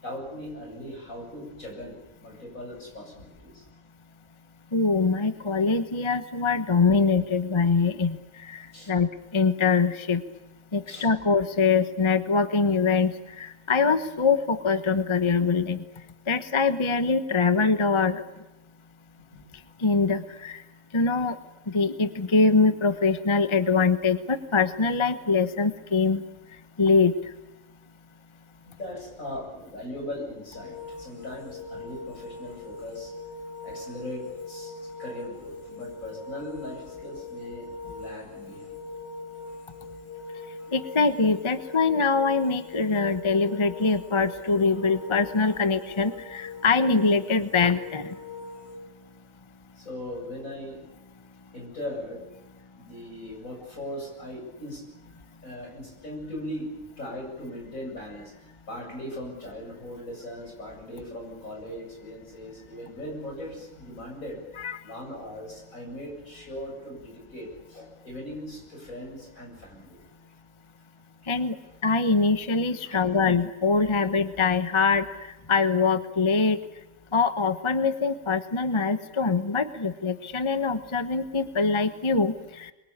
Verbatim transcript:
taught me early how to juggle multiple responsibilities. Oh, my college years were dominated by in, like internships, extra courses, networking events. I was so focused on career building that's I barely traveled or and you know the it gave me professional advantage but personal life lessons came late. That's a valuable insight. Sometimes early professional focus accelerates career growth, but personal life skills may lag behind. Exactly. That's why now I make uh, deliberately efforts to rebuild personal connection I neglected back then. So when I entered the workforce, I inst- uh, instinctively tried to maintain balance, partly from childhood lessons, partly from college experiences. Even when projects demanded long hours, I made sure to dedicate evenings to friends and family. And I initially struggled. Old habit die hard. I worked late or often missing personal milestone. But reflection and observing people like you